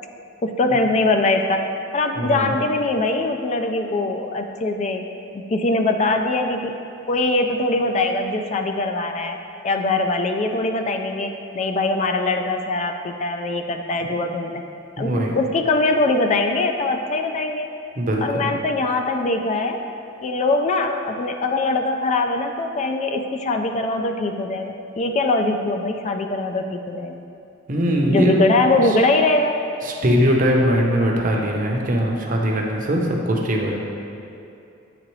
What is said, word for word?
कुछ तो सेंस नहीं बन रहा है इसका। और आप जानते हम्म। भी नहीं भाई उस लड़के को अच्छे से, किसी ने बता दिया कि, कि कोई ये तो थोड़ी बताएगा जो शादी करवा रहा है, या घर वाले ये थोड़ी बताएंगे कि नहीं भाई हमारा लड़का शराब पीता है, ये करता है, जुआ खेलता है। वही। अब उसकी कमियां थोड़ी बताएंगे, तो अच्छा ही बताएंगे। और बिल्कुल। मैंने तो यहाँ तक देखा है कि लोग ना अपने, अगर लड़का खराब है ना तो कहेंगे इसकी शादी करवा दो ठीक हो जाएगा। ये क्या लॉजिक हुआ भाई, शादी करवा दो ठीक हो जाएगा? हम्म जो ये बिगड़ा है वो बिगड़ा ही रहेगा। स्टीरियोटाइप माइंड में बैठा लिया है क्या, शादी करने से सब कुछ ठीक हो जाए।